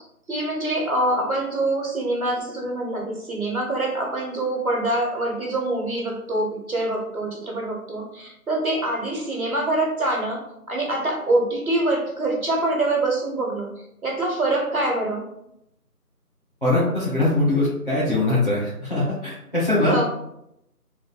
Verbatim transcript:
की म्हणजे अ, आपण जो सिनेमा जसं तुम्ही म्हणला, की सिनेमाघरात आपण जो पडद्यावरती जो मूव्ही बघतो, पिक्चर बघतो, चित्रपट बघतो, तर ते आधी सिनेमाघरात जाणं आणि आता ओ-टी-टीवर घरच्या पडद्यावर बसून बघणं, यातला फरक काय बरं? फरक तर सगळ्यात मोठी गोष्ट काय जेवणाचा आहे. कसं ना, हां.